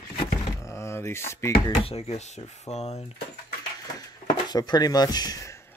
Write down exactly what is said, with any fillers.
Uh, these speakers, I guess, are fine. So pretty much